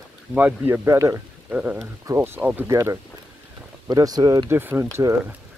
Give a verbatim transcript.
might be a better uh, cross altogether. But that's a different uh,